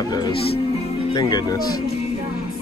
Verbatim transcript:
Those. Thank goodness.